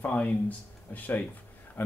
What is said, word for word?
finds a shape.